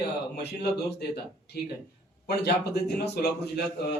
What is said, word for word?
मशीनला दोष देतात, ठीक आहे, पण ज्या पद्धतीनं सोलापूर जिल्ह्यात